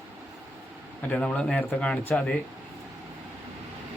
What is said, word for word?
മറ്റേ നമ്മൾ നേരത്തെ കാണിച്ച അതേ